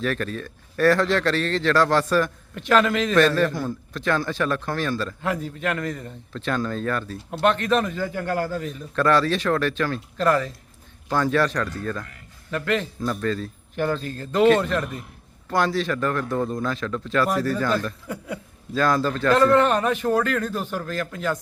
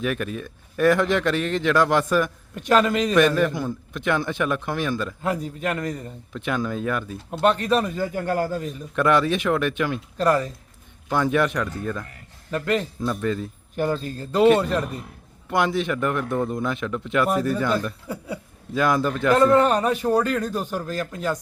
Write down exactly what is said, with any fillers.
ਜੇ ਕਰੀਏ ਇਹੋ ਜਿਹਾ ਕਰੀਏ ਕਿ ਜਿਹੜਾ ਬਸ ਪਚਾਨਵੇਂ ਦੇ ਪਹਿਲੇ ਫੋਨ ਪਚਾਨਵੇਂ ਅੱਛਾ ਲੱਖੋਂ ਵੀ ਅੰਦਰ ਹਾਂਜੀ ਪਚਾਨਵੇਂ ਦੇ ਦਾਂਗੇ ਪਚਾਨਵੇਂ ਹਜ਼ਾਰ ਦੀ ਬਾਕੀ ਤੁਹਾਨੂੰ ਜਿਹੜਾ ਚੰਗਾ ਲੱਗਦਾ ਵੇਖ ਲਓ ਕਰਾ ਦਈਏ ਛੋਟੇ ਚੋਂ ਵੀ ਕਰਾ ਦੇ ਪੰਜ ਹਜ਼ਾਰ ਛੱਡ ਦਈਏ ਇਹਦਾ ਨੱਬੇ ਨੱਬੇ ਦੀ ਚਲੋ ਠੀਕ ਹੈ ਦੋ ਹੋਰ ਛੱਡ ਦੇ ਪੰਜ ਹੀ ਛੱਡੋ ਫਿਰ ਦੋ ਦੋ ਨਾ ਛੱਡੋ ਪਚਾਸੀ ਦੀ ਜਾਣ ਦਾ ਜਾਣ ਦਾ ਪਚਾਸੀ ਚਲੋ ਹਾਂ ਨਾ ਛੋੜ ਹੀ ਹੋਣੀ ਦੋ ਸੌ ਰੁਪਏ ਪੰਜਾਸੀ